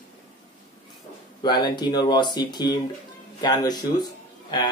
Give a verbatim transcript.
Valentino Rossi themed canvas shoes.